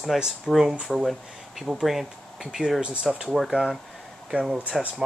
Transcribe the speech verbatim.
Nice room for when people bring in computers and stuff to work on. Got a little test